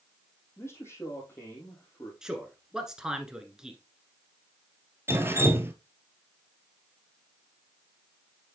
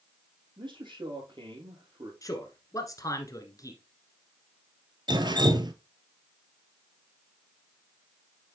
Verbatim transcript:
Mister Shaw came for... Sure, what's time to a geek?